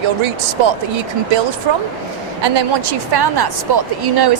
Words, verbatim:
your root spot that you can build from. And then once you've found that spot that you know is